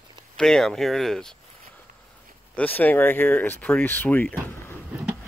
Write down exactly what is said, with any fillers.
bam, here it is. This thing right here is pretty sweet.